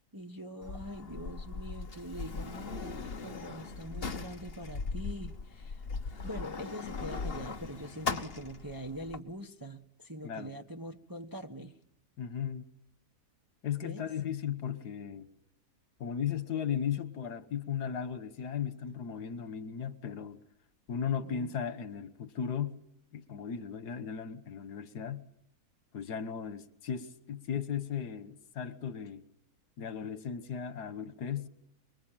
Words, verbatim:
Y yo, ay Dios mío, entonces le digo, no, pero está muy grande para ti. Bueno, ella se queda callada, pero yo siento que como que a ella le gusta, sino que le Claro. da temor contarme, Ujú. Es que está ¿ves? difícil porque, como dices tú al inicio, para ti fue un halago decir, ay, me están promoviendo a mi niña, pero uno no piensa en el futuro, y como dices, ¿no? Ya, ya en la, en la universidad, pues ya no es, si es, si es ese salto de, de adolescencia a adultez,